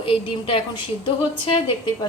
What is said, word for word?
এই ডিমটা এখন সিদ্ধ হচ্ছে, দেখতেই পাচ্ছেন।